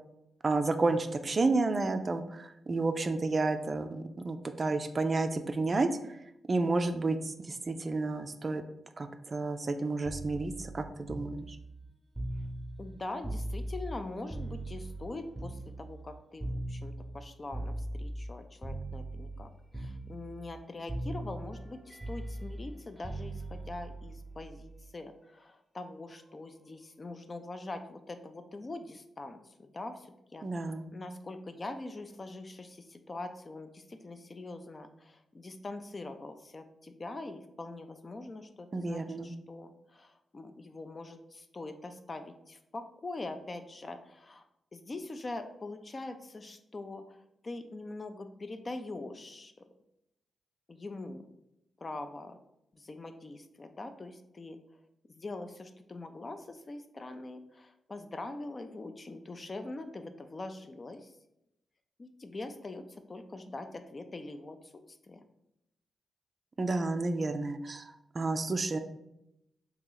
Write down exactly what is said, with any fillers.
а, закончить общение на этом. И, в общем-то, я это, ну, пытаюсь понять и принять. И, может быть, действительно стоит как-то с этим уже смириться, как ты думаешь? Да, действительно, может быть, и стоит после того, как ты, в общем-то, пошла навстречу, а человек на это никак не отреагировал, может быть, и стоит смириться, даже исходя из позиции того, что здесь нужно уважать вот это вот его дистанцию, да, все-таки, Да. насколько я вижу из сложившейся ситуации, он действительно серьезно дистанцировался от тебя, и вполне возможно, что это значит, Верно. что м, его, может, стоит оставить в покое. Опять же, здесь уже получается, что ты немного передаешь ему право взаимодействия, да, то есть ты сделала все, что ты могла со своей стороны, поздравила его очень душевно, ты в это вложилась, и тебе остается только ждать ответа или его отсутствия. Да, наверное. А, слушай,